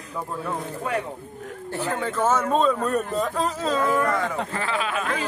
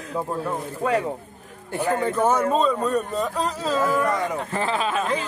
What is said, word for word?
No, pues no. Fuego. Es que me cojo el mudo, el mudo.